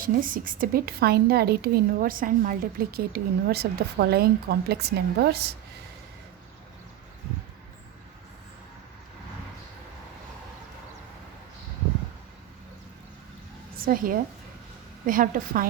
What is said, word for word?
Sixth bit, find the additive inverse and multiplicative inverse of the following complex numbers. So here we have to find